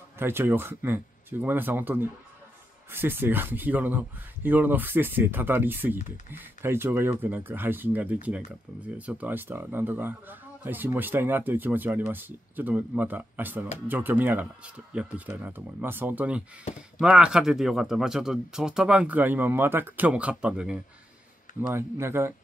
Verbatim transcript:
体調よ、ね、ちょごめんなさい、本当に。不節制が、日頃の、日頃の不節制たたりすぎて、体調が良くなく配信ができなかったんですけど、ちょっと明日はなんとか配信もしたいなという気持ちはありますし、ちょっとまた明日の状況を見ながら、ちょっとやっていきたいなと思います。本当に、まあ、勝ててよかった。まあ、ちょっとソフトバンクが今また今日も勝ったんでね、まあ、なんか、